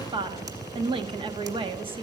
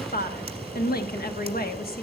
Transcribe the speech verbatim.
five, and Link in every way was